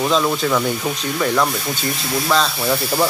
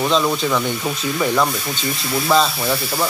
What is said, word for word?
số Zalo trên màn hình không chín bảy năm bảy không chín chín bốn ba. Ngoài ra thì các bác